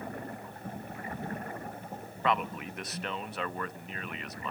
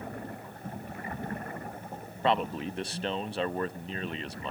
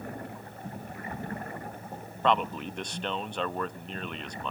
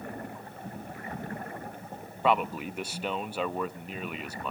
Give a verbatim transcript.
Probably the stones are worth nearly as much.